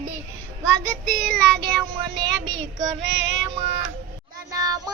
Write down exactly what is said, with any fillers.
વગતી લાગે મને બીક રે માં